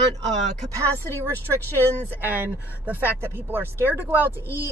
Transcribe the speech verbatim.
uh, capacity restrictions and the fact that people are scared to go out to eat.